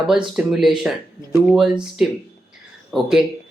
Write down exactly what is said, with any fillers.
double stimulation, dual stim. Okay,